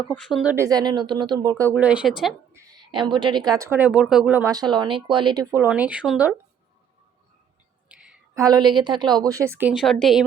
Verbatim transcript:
খুব সুন্দর ডিজাইনের নতুন নতুন বোরকাগুলো এসেছে, এমব্রয়ডারি কাজ করে বোরকাগুলো মাশাআল্লাহ অনেক কোয়ালিটিফুল, অনেক সুন্দর। ভালো লেগে থাকলে অবশ্যই স্ক্রিনশট দিয়ে